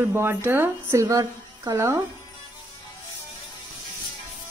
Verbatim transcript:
border silver color.